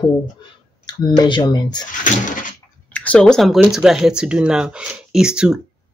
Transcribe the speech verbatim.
nipple measurement. So what I'm going to go ahead to do now is to